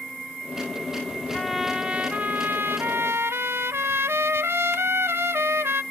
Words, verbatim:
(no speech)